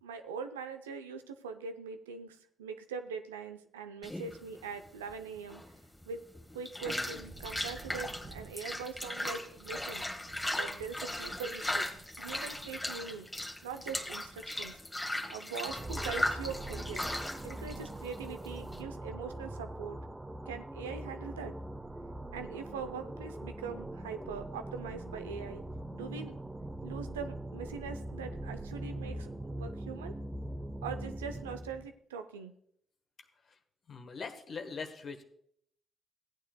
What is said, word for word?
My old manager used to forget meetings, mixed up deadlines, and message me at eleven a m with quick questions. Compassionate and airball sound like waiting, but there is a deeper issue. Humans take meaning, not just instructions. A boss who guides you engage, encourages creativity, gives emotional support. Can A I handle that? And if our workplace become hyper optimized by A I, do we lose the messiness that actually makes work human? Or is it just nostalgic talking? Mm, let's let, let's switch